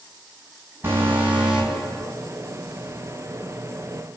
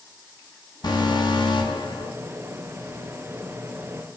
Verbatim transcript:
(no speech)